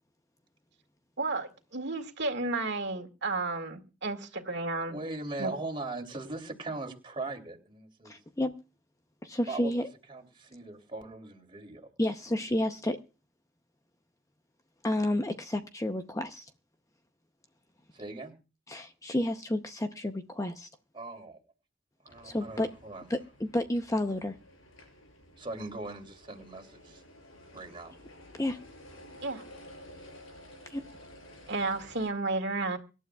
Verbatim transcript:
Well, he's getting my um Instagram. Wait a minute, hold on. It says this account is private. And it says, yep. So follow she this account to see their photos and video. Yes, so she has to um accept your request. Say again? She has to accept your request. Oh. So, uh, but but but you followed her. So I can go in and just send a message right now. Yeah. Yeah. Yep. And I'll see him later on.